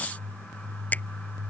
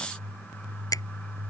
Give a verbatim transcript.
(no speech)